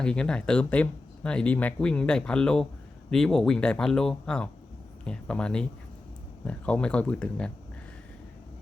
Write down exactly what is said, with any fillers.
กินกันได้เติมเต็มไอ้ดีแม็กวิ่งได้พันโลดีโบวิ่งได้พันโลอ้าวเนี่ยประมาณนี้นะเขาไม่ค่อยพูดถึงกัน